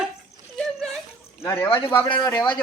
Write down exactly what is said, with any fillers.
ના રેવાજો બાપડા નો રેવાજો